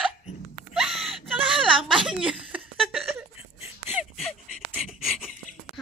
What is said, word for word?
ก็ล่าหลังไปอย่างเงี้ย